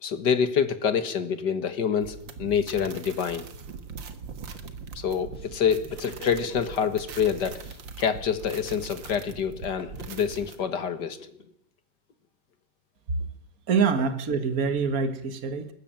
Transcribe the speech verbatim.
So they reflect the connection between the humans, nature, and the divine. So it's a it's a traditional harvest prayer that captures the essence of gratitude and blessings for the harvest. Uh, yeah, absolutely. Very rightly said it.